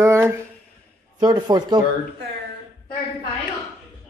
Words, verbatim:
Third, third or fourth, go. Third. Third. Third and final.